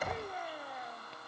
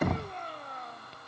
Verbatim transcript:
(no speech)